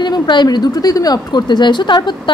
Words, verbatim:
এবং প্রাইমারি দুটোতেই তুমি অপ্ট করতে চাইছো, তারপর